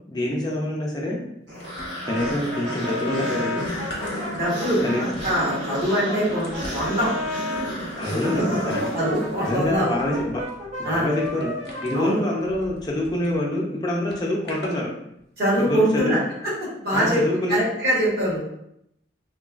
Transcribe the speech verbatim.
దేనికి చదవాలన్నా సరే కనీసం కొంచెం చదువుకున్నా కదండి. ఖర్చు కనీసం చదువు అంటే కొండం ఈ రోజుల్లో అందరూ చదువుకునేవాళ్ళు ఇప్పుడు అందరూ చదువుకుంటున్నారు. చదువుకుంటున్నారు. బాగా చదువుకుని కరెక్ట్‌గా చెప్పారు.